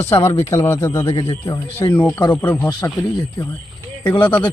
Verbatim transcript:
আমার বিকালবেলাতে তাদেরকে যেতে হয়, সেই নৌকার ওপরে ভরসা করেই যেতে হয়। এগুলো তাদের